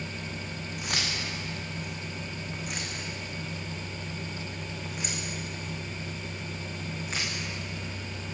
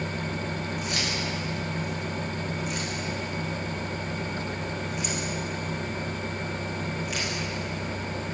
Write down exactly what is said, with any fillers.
(no speech)